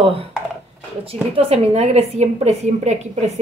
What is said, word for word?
Los chilitos en vinagre siempre, siempre aquí presentes.